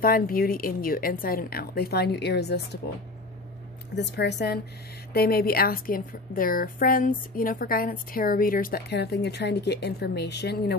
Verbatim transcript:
find beauty in you inside and out. They find you irresistible. This person, they may be asking for their friends, you know, for guidance, tarot readers, that kind of thing. They're trying to get information. You know,